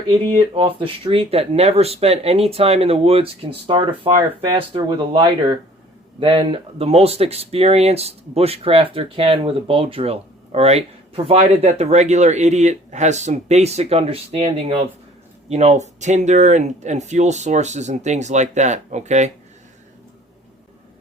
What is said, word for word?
idiot off the street that never spent any time in the woods can start a fire faster with a lighter than the most experienced bushcrafter can with a bow drill, all right? Provided that the regular idiot has some basic understanding of, you know, tinder and, and fuel sources and things like that, okay?